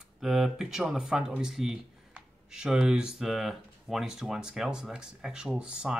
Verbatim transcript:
The picture on the front obviously shows the one is to one scale, so that's actual size.